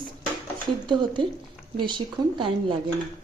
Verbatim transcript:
সিদ্ধ হতে বেশিক্ষণ টাইম লাগে না।